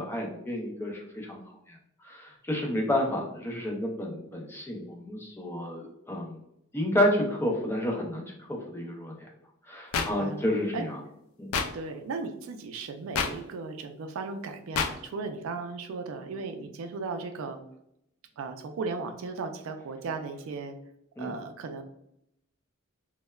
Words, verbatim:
爱的，另一个是非常讨厌的。这是没办法的，这是人的本本性，我们所嗯应该去克服，但是很难去克服的一个弱点啊，嗯，就是这哎，样。嗯对，那你自己审美的一个整个发生改变啊，除了你刚刚说的，因为你接触到这个，啊、从互联网接触到其他国家的一些，嗯呃，可能